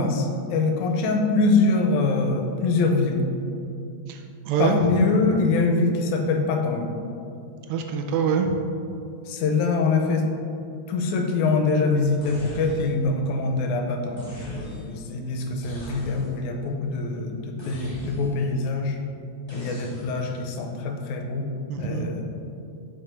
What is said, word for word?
Elle contient plusieurs, heu, plusieurs villes. Ouais. Parmi eux, il y a une ville qui s'appelle Patong. Ah, je connais pas, ouais. Celle-là, en effet, tous ceux qui ont déjà visité Phuket, ils me recommandaient la Patong. Euh, Ils disent que c'est une ville où il y a beaucoup de, de pays, de beaux paysages. Il y a des plages qui sont très très beaux. Mhm. Euh,